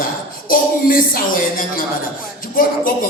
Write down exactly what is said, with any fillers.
okumisa wena nqabala ngibona gogo